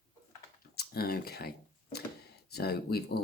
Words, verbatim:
Okay, so we've